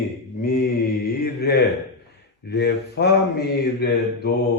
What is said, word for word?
mi, re, re, fa, mi, re, do.